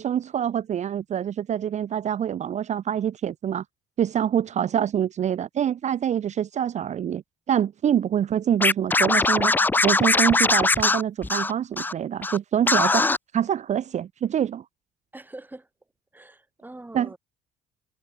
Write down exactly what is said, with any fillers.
生错了或怎样子，就是在这边大家会网络上发一些帖子嘛，就相互嘲笑什么之类的，但大家也只是笑笑而已，但并不会说进行什么责任什么人身攻击到相关的主办方什么之类的，就总体来说还算和谐，是这种。嗯。